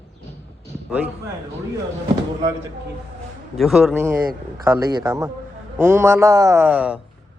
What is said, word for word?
ਬਈ ਜ਼ੋਰ ਲਾ ਕੇ ਚੱਕੀ ਜ਼ੋਰ ਨਹੀਂ, ਇਹ ਖਾਲੀ ਹੈ ਕੰਮ। ਉਹ ਮੰਨ ਲਾ